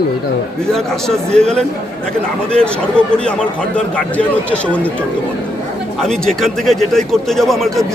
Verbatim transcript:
বিধায়ক আশ্বাস দিয়ে গেলেন। দেখেন, আমাদের সর্বোপরি আমার ঘরদার গার্জিয়ান হচ্ছে শোভনদেব চট্টোপাধ্যায়। আমি যেখান থেকে যেটাই করতে যাব আমার কাছে